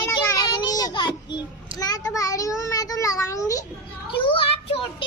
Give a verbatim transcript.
मैं नहीं लगाती। मैं तो बड़ी हूँ, मैं तो लगाऊंगी। क्यों आप छोटी